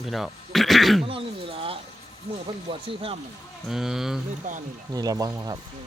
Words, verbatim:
พี่น้องมันนอนนี่ละมือเพิ่นบวชซี่พร่ำมันอืมนี่ปลานี่แหละนี่แหละบ้างครับ